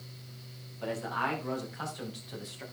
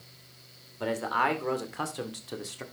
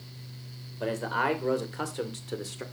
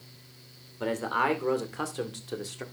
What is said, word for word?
But as the eye grows accustomed to the structure,